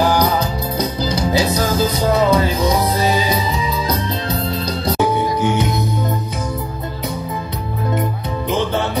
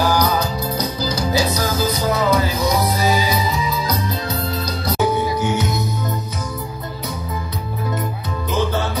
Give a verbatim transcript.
pensando só em você. Toda